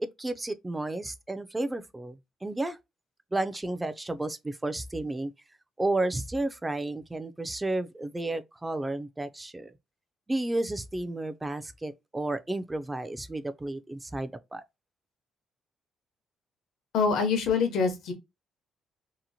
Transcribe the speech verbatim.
It keeps it moist and flavorful. And yeah, blanching vegetables before steaming or stir frying can preserve their color and texture. Do you use a steamer basket or improvise with a plate inside a pot? Oh, I usually just